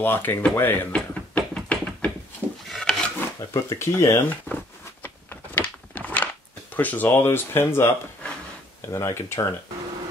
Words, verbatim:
blocking the way in there. I put the key in, it pushes all those pins up, and then I can turn it.